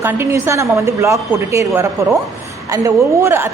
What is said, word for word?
கண்டினியூஸாக நம்ம வந்து விளாக் போட்டுகிட்டே வர போகிறோம். அந்த ஒவ்வொரு